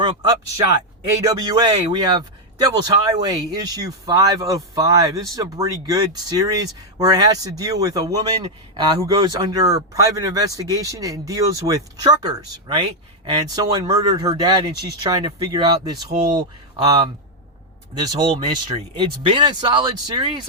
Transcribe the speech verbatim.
From Upshot A W A, we have Devil's Highway, issue five of five. This is a pretty good series where it has to deal with a woman uh, who goes under private investigation and deals with truckers, right? And someone murdered her dad, and she's trying to figure out this whole um, this whole mystery. It's been a solid series.